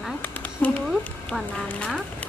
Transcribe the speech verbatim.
Aqui, banana.